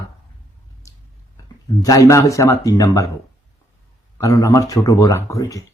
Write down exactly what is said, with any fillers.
জাইমা হয়েছে আমার তিন নাম্বার বউ, কারণ আমার ছোট বউ রাগ করেছে।